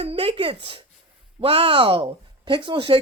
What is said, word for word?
Make it! Wow! Pixel Shake